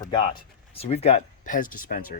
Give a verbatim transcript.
forgot. So we've got Pez dispensers.